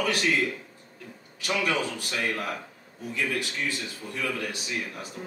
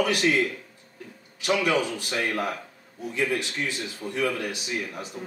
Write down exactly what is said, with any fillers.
Obviously, some girls will say, like, will give excuses for whoever they're seeing as the